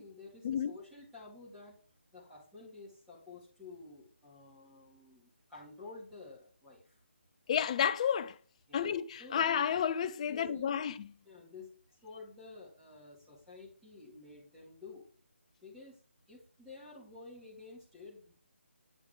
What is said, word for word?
There is a Mhm. social taboo that the husband is supposed to um, control the wife. Yeah, that's what I Yeah. mean. So this I I always say that this is why. yeah, this is what the uh, society made them do, because if they are going against it,